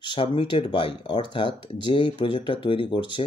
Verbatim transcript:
submitted by, অর্থাৎ যে এই প্রজেক্টটা তৈরি করছে